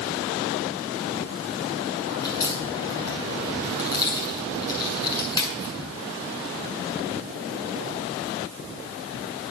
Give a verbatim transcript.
(no speech)